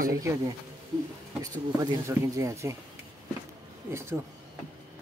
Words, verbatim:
क्या त्यहाँ यस्तो गुफा देख्न सकिन्छ यहाँ चाहिँ यस्तो